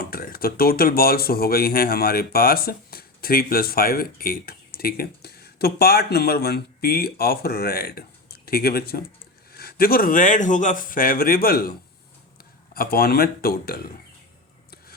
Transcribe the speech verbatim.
Red. तो total balls हो गई हैं हमारे पास थ्री प्लस फाइव एट, ठीक है। तो part number one P of red, ठीक है बच्चों। देखो रेड होगा फेवरेबल अपॉन में टोटल,